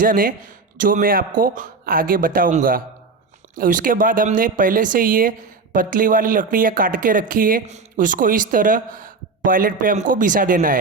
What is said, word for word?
Reason है जो मैं आपको आगे बताऊंगा। उसके बाद हमने पहले से ये पतली वाली लकड़ियाँ काट के रखी है, उसको इस तरह पायलट पे हमको बिछा देना है।